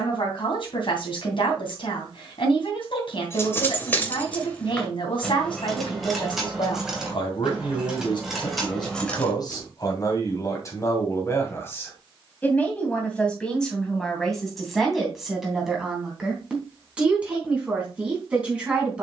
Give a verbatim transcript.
Some of our college professors can doubtless tell, and even if they can't, they will give it some scientific name that will satisfy the people just as well. I've written you all these particulars because I know you like to know all about us. It may be one of those beings from whom our race is descended, said another onlooker. Do you take me for a thief that you try to